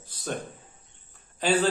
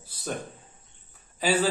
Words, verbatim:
So, as a